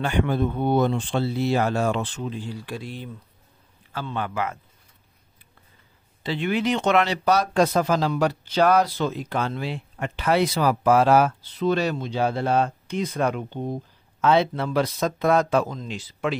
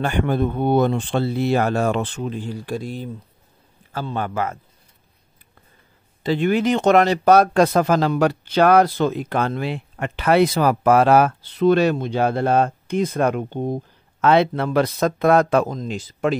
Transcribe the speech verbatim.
नहमदुहु व नुसल्ली अला रसूलिहिल करीम अम्मा बाद। तजवीदी कुरान पाक का सफ़ा नंबर चार सौ इक्यानवे, अट्ठाईसवां पारा, सूरह मुजादला, तीसरा रुकू, आयत नंबर सत्रह ता उन्नीस पढ़िए।